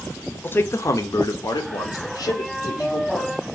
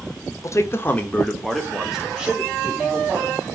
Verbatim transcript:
I'll take the hummingbird apart at once and ship it to Eagle Park.